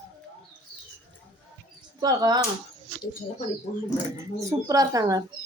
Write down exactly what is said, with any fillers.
சூப்பராக இருக்காங்க.